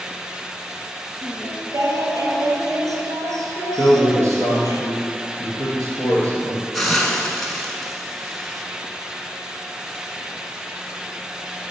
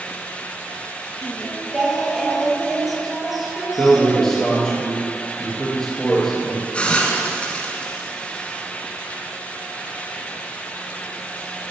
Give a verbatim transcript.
Filled with astonishment, he took his sword and smote them.